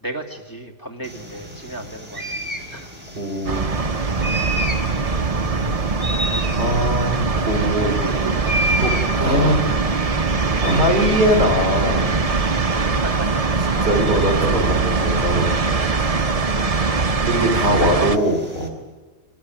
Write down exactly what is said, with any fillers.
내가 지지. 밥 내기인데 지면 안 되는 거 아니야? 고... 아... 고... 고... 하이에나. 진짜 이거 나 깜짝 놀랐어. 이게 다 와도